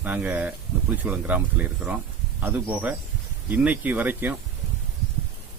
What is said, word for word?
நாங்கள் இந்த புளிச்சோளம் கிராமத்தில் இருக்கிறோம். அதுபோக இன்னைக்கு வரைக்கும்